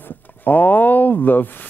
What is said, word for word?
all the